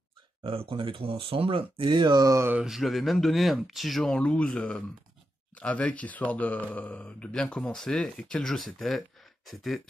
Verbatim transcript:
euh, qu'on avait trouvé ensemble. Et euh, je lui avais même donné un petit jeu en loose euh, avec, histoire de, de bien commencer. Et quel jeu c'était? C'était